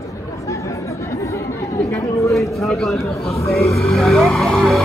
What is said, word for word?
You can already tell by the face.